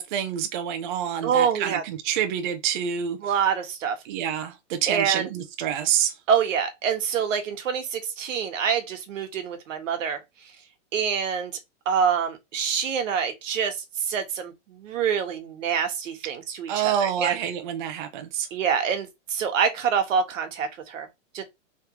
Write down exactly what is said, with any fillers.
things going on that Oh, kinda yeah. contributed to Lot of stuff. yeah, the tension And and the stress. oh, yeah, and so, like, in twenty sixteen, I had just moved in with my mother, and, um, she and I just said some really nasty things to each other, Oh, I and hate it when that happens. yeah, and so I cut off all contact with her. Just